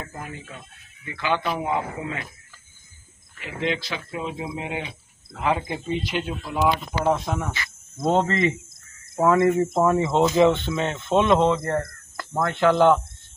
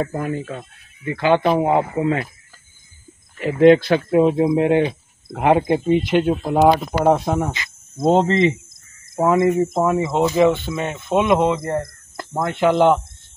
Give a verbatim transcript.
पानी का दिखाता हूँ आपको मैं। ये देख सकते हो जो मेरे घर के पीछे जो प्लाट पड़ा था ना, वो भी पानी भी पानी हो गया, उसमें फुल हो गया है माशाल्लाह।